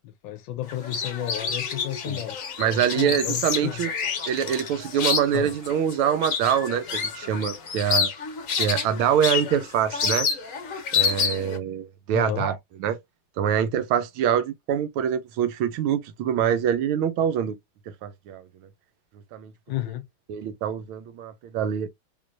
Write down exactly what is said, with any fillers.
Ele faz toda a produção da hora, é sensacional. Mas ali é justamente, ele, ele conseguiu uma maneira de não usar uma D A W, né? Que a gente chama, que é a, que é, a D A W é a interface, né? É, D A W, né? Então é a interface de áudio, como por exemplo o Flow de Fruit Loops e tudo mais, e ali ele não está usando interface de áudio, né? Justamente porque uhum. ele está usando uma pedaleira,